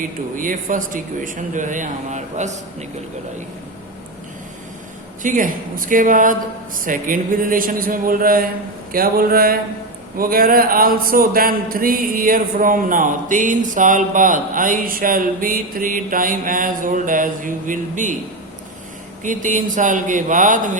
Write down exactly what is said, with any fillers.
To, ये first equation जो है यहाँ हमारे पास निकल कर आई है। ठीक है, उसके बाद सेकंड भी रिलेशन इसमें बोल रहा है। क्या बोल रहा है? वो कह रहा है also then three year from now, तीन साल बाद, आई shall be three time as old age you will be, कि तीन साल के बाद